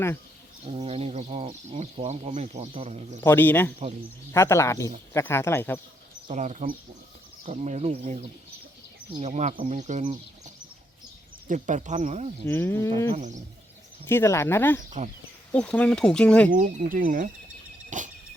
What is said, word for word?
นะอันนี้ก็พอไม่พร้อมก็ไม่พร้อมเท่าไหร่พอดีนะพอดีถ้าตลาดนี่ราคาเท่าไหร่ครับตลาดครับกับแม่ลูกนี่ก็อย่างมากก็ไม่เกินเจ็ดแปดพันนะแปดพันที่ตลาดนัดนะครับโอ้ทำไมมันถูกจริงเลยถูกจริงๆนะ